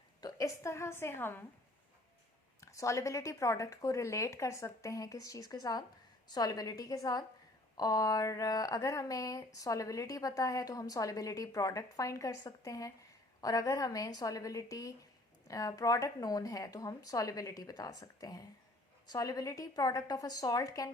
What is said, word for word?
तो इस तरह से हम सॉल्युबिलिटी प्रोडक्ट को रिलेट कर सकते हैं किस चीज़ के साथ, सॉल्युबिलिटी के साथ। और अगर हमें सॉल्युबिलिटी पता है तो हम सॉल्युबिलिटी प्रोडक्ट फाइंड कर सकते हैं, और अगर हमें सॉल्युबिलिटी प्रोडक्ट नोन है तो हम सॉल्युबिलिटी बता सकते हैं। Solubility product of a salt can